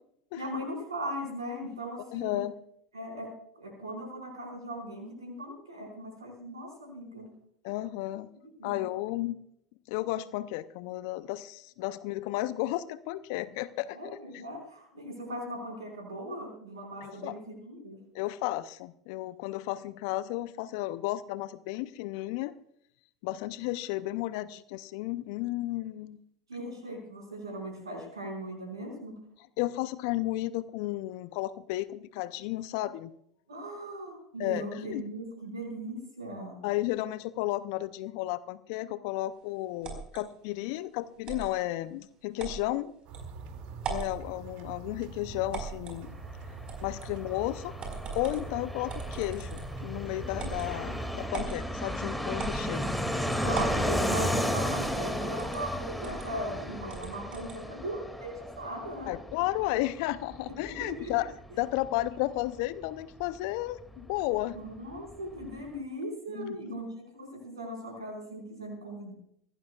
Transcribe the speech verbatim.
Minha mãe não faz, né? Então, assim, Aham, é, é, é quando eu vou na casa de alguém que tem panqueca, mas faz, nossa amiga, aham. Ah, então, eu, eu gosto de panqueca. Uma da- das, das comidas que eu mais gosto é panqueca. sério, né? Amiga, você faz uma panqueca boa, de uma massa bem fininha? Eu faço. Eu, quando eu faço em casa, eu faço, eu gosto da massa bem fininha, bastante recheio, bem molhadinho assim. Hum. Que recheio que você geralmente faz de carne moída mesmo? Eu faço carne moída com, coloco bacon picadinho, sabe? Ah, meu Deus, que delícia! Aí geralmente eu coloco na hora de enrolar a panqueca, eu coloco catupiry, catupiry não, é requeijão, é, algum, algum requeijão assim mais cremoso, ou então eu coloco queijo no meio da, da, da panqueca, sabe? Junto com o recheio. Nossa, uma, uma fonte gourmetizada. É claro, aí já dá trabalho para fazer, então tem que fazer boa. Nossa, que delícia, amiga. Um dia que você fizer na sua casa, assim, quiser me convidar,